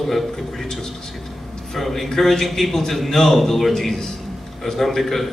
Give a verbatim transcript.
како личен спасител. For encouraging people to know the Lord Jesus. Знам дека